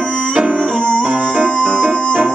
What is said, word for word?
(no speech)